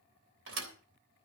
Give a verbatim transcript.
(no speech)